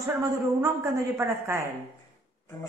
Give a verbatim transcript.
ser maduro ou non cando lle parezca a el.